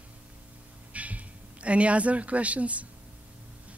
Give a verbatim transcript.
Any other questions?